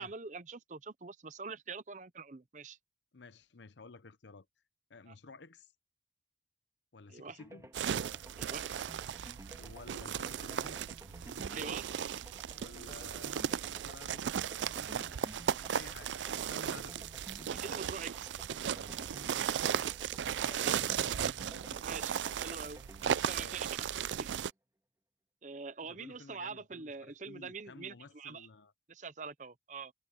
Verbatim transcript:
عمل انا شفته شفته بص بس اقول لي اختيارات وانا ممكن اقول لك. ماشي ماشي ماشي هقول لك اختيارات. آه، مشروع اكس ولا سيكو ايوه سيكو ايوه ولا ايوه ولا اي حاجه اكيد مشروع اكس. ماشي حلو قوي. هو ده مين دور لسه فيلم معاه بقى جامد في ال- ومش عارف الفيلم ده؟ مين مين كام مين هيبقى معاه بقى؟ ممثل. لسه هسألك اهو. اه